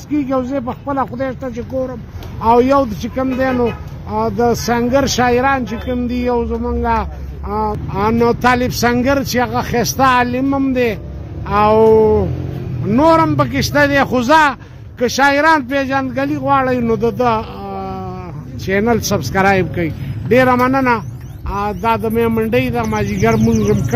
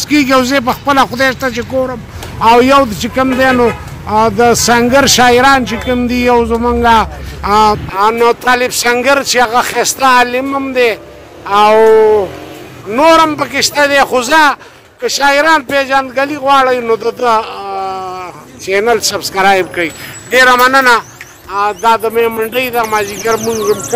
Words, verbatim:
کیږي او زه په خپله خدای ته چې ګورم او یو چې کوم دی نو د سنګر شاعران چې کوم دي یو زمونږ نو طالب سنګر چې هغه ښایسته عالم هم دی او نور هم پکې شته دی خو زه که شاعران پیژندګلي غواړئ نو د ده چینل سبسکرایب کړئ ډېره مننه دا د مې منډۍ د مازدیګر مونږ